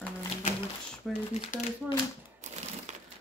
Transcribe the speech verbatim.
I don't know which way these guys went.